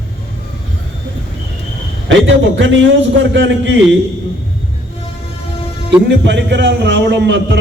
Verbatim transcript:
అయితే ఒక్క నియోజకవర్గానికి ఇన్ని పరికరాలు రావడం మాత్రం